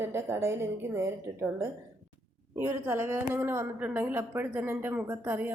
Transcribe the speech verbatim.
എൻ്റെ കടയിൽ എനിക്ക് നേരിട്ടിട്ടുണ്ട്. ഈ ഒരു തലവേദന ഇങ്ങനെ വന്നിട്ടുണ്ടെങ്കിൽ അപ്പോഴും തന്നെ എൻ്റെ മുഖത്തറിയാം